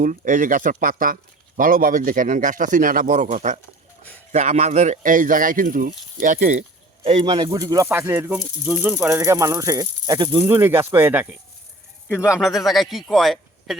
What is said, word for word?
ফুল, এই যে গাছের পাতা ভালোভাবে দেখে নেন, গাছটা চিনাটা বড় কথা। তা আমাদের এই জায়গায় কিন্তু একে এই মানে গুটিগুলো পাকলে এরকম ঝুনঝুন করে দেখে মানুষে একটু ঝুনঝুনি গাছ কয়ে ডাকে, কিন্তু আপনাদের জায়গায় কী কয়